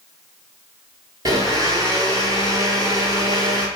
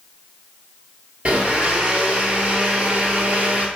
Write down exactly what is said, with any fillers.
(no speech)